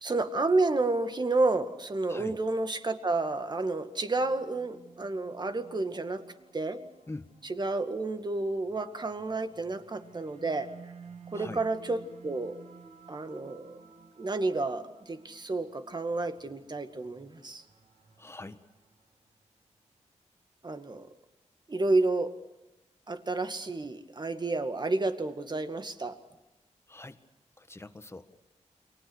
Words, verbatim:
その雨の日の、そのはい。運動の仕方、あの、違う、うんあの、歩くんじゃなくて、うん。違う運動は考えてなかったので、これはい。からちょっと、あの、何ができそうか考えてみたいと思います。はい。あの、いろいろ新しいアイディアをありがとうございました。はい。こちらこそ。